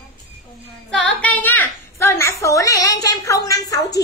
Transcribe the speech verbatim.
Rồi ok nha. Rồi mã số này lên cho em không năm sáu chín.